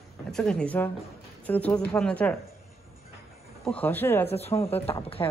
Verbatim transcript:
这个你说，这个桌子放在这儿不合适啊，这窗户都打不开。